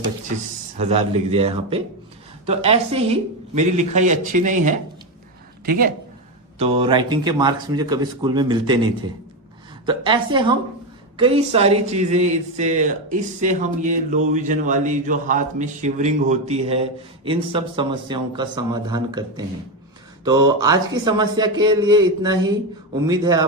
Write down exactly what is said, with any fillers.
पच्चीस हजार लिख दिया यहाँ पे। तो ऐसे ही मेरी लिखाई अच्छी नहीं है, ठीक है, तो राइटिंग के मार्क्स मुझे कभी स्कूल में मिलते नहीं थे। तो ऐसे हम कई सारी चीजें इससे इससे हम ये लो विजन वाली जो हाथ में शिवरिंग होती है, इन सब समस्याओं का समाधान करते हैं। तो आज की समस्या के लिए इतना ही। उम्मीद है आप